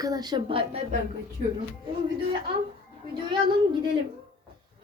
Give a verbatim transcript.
Arkadaşlar bay bay, ben kaçıyorum. O videoyu al. Videoyu alın gidelim.